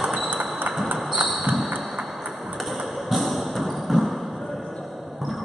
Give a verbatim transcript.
(no speech)